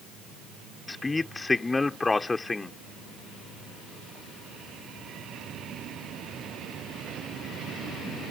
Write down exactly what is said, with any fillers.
Speech signal processing.